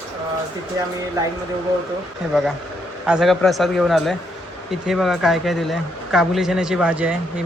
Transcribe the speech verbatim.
तिथे आम्ही लाईनमध्ये उभं होतो. हे बघा हा सगळा प्रसाद घेऊन आलो आहे. इथे बघा काय काय दिलं आहे. काबुली चण्याची भाजी आहे.